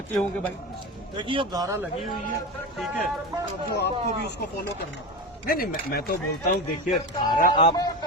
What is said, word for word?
होंगे भाई? देखिए अब धारा लगी हुई है, ठीक है, तो जो आपको भी उसको फॉलो करना। नहीं नहीं मैं, मैं तो बोलता हूँ, देखिए धारा आप